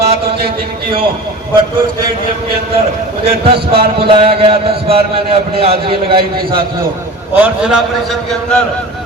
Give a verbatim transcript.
बात मुझे दिन की हो, बट्टू स्टेडियम के अंदर मुझे दस बार बुलाया गया, दस बार मैंने अपनी हाजिरी लगाई थी साथियों। और जिला परिषद के अंदर